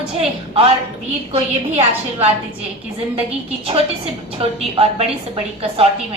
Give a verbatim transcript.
मुझे और वीर को ये भी आशीर्वाद दीजिए कि जिंदगी की छोटी से छोटी और बड़ी से बड़ी कसौटी में